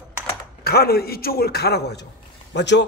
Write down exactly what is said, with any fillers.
가는 이쪽을 가라고 하죠. 맞죠?